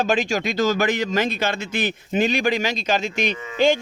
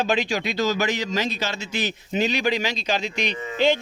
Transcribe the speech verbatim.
बड़ी झोटी तू बड़ी महंगी कर दी, नीली बड़ी महंगी कर दी।